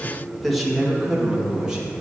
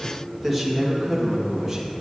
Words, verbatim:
that she never could remember what she